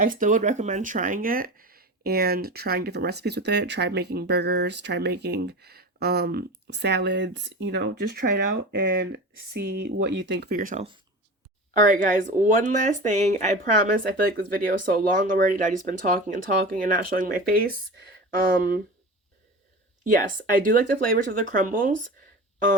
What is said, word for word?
I still would recommend trying it and trying different recipes with it. Try making burgers, try making um, salads, you know, just try it out and see what you think for yourself. Alright guys, one last thing. I promise, I feel like this video is so long already that I've just been talking and talking and not showing my face. Um, yes, I do like the flavors of the crumbles. Um,